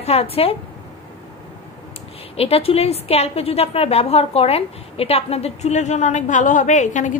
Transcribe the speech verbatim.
লেখা আছে এটা চুলের স্ক্যাল্পে যদি আপনারা ব্যবহার করেন এটা আপনাদের চুলের জন্য অনেক ভালো হবে। এখানে